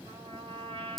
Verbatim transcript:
(no speech)